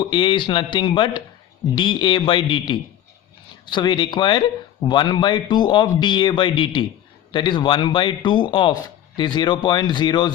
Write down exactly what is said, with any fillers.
A is nothing but dA by dt. So we require one by two of dA by dt. That is one by two of the zero point zero